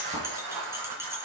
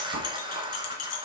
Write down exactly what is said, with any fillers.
(no speech)